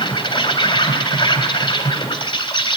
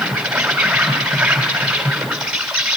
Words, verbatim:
(no speech)